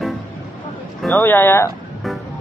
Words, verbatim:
Jo, ja, ja.